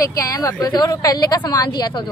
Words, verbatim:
लेके आए हैं वापस और पहले का सामान दिया था।